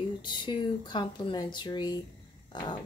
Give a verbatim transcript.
two complimentary uh,